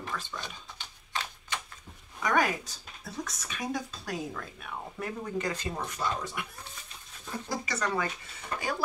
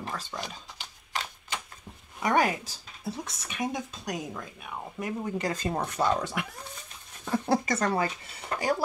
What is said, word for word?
more spread. All right, it looks kind of plain right now. Maybe we can get a few more flowers on because I'm like, I have